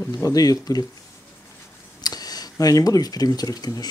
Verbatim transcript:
От воды и от пыли. Но я не буду экспериментировать, конечно.